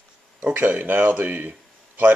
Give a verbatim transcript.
Okay, now the